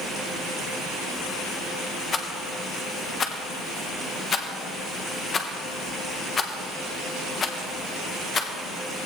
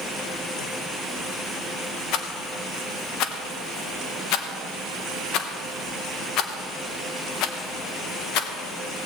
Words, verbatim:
(no speech)